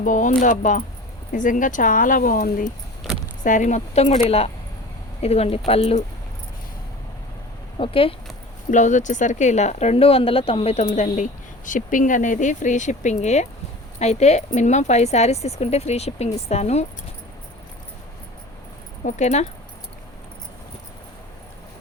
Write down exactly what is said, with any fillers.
బాగుంది అబ్బా, నిజంగా చాలా బాగుంది శారీ మొత్తం కూడా. ఇలా ఇదిగోండి పళ్ళు, ఓకే. బ్లౌజ్ వచ్చేసరికి ఇలా రెండు వందల తొంభై తొమ్మిది అండి. షిప్పింగ్ అనేది ఫ్రీ షిప్పింగే, అయితే మినిమం ఫైవ్ శారీస్ తీసుకుంటే ఫ్రీ షిప్పింగ్ ఇస్తాను, ఓకేనా.